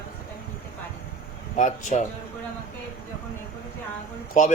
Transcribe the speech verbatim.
সেটা আমি নিতে পারি। আচ্ছা, জোর করে আমাকে যখন এ করেছে আ করেছে।